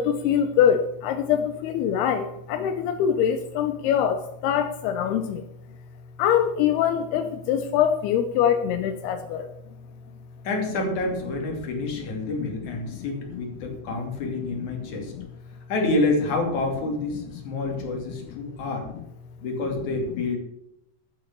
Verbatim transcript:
to feel good. I deserve to feel light, and I deserve to rest from chaos that surrounds me. And even if just for a few quiet minutes as well. And sometimes when I finish healthy meal and sit with the calm feeling in my chest, I realize how powerful these small choices too are because they build